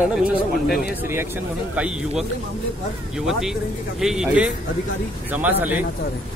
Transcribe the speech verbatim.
spontaneous reaction म्हणून काही युवक युवती हे इथे जमा झाले